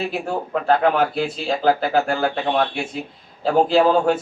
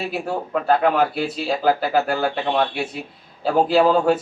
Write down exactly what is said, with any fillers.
কিন্তু টাকা মার খেয়েছি, এক লাখ টাকা দেড় লাখ টাকা মার খেয়েছি এবং কি এমনও হয়েছে